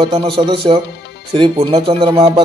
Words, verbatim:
सदस्य श्री पूर्णचंद्र महापात्र